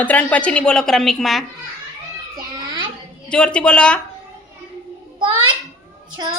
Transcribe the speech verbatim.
ત્રણ પછીની બોલો ક્રમિકમાં. જોરથી બોલો.